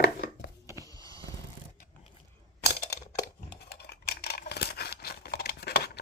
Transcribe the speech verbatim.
(no speech)